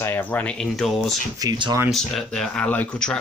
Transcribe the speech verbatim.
say I've run it indoors a few times at the, our local track